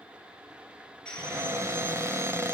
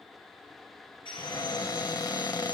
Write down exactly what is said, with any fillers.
(no speech)